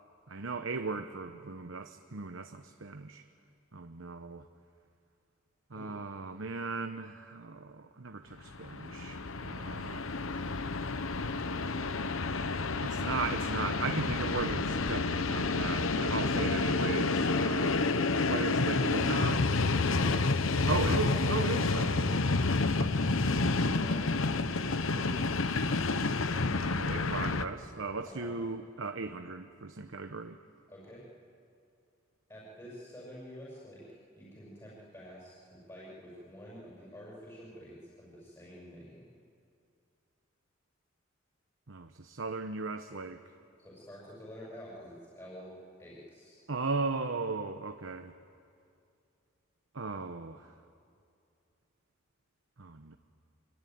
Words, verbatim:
I know a word for moon, but that's moon. That's not Spanish. Oh no. Oh man. Oh, I never took Spanish. It's not. It's not. I can think of words. I'll say it anyway. Oh, oh, oh, okay, progress. Uh, let's do uh, eight hundred for the same category. Okay. At this southern U S lake, you can tempt bass to bite with one of the artificial baits of the same name. Oh, it's a southern U S lake. So it starts with the letter L because it's L X. Oh, okay. Oh. Oh no.